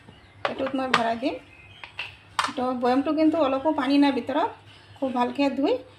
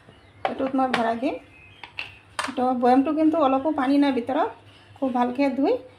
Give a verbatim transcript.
এইটোত মই ভৰাই দিম। তো বয়ামটো কিন্তু অলপো পানী নাই ভিতৰত, খুব ভালকৈ ধুই